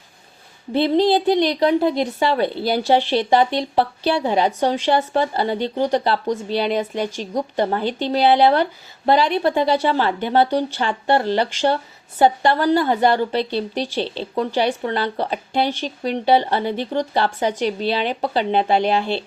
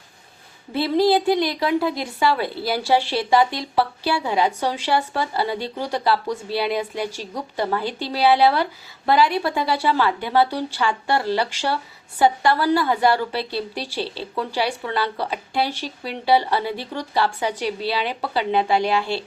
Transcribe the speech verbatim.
भिमणी येथील नीलकंठ गिरसावळे यांच्या शेतातील पक्क्या घरात संशयास्पद अनधिकृत कापूस बियाणे असल्याची गुप्त माहिती मिळाल्यावर भरारी पथकाच्या माध्यमातून शहात्तर लक्ष सत्तावन्न हजार रुपये किमतीचे एकोणचाळीस पूर्णांक अठ्ठ्याऐंशी क्विंटल अनधिकृत कापसाचे बियाणे पकडण्यात आले आहे।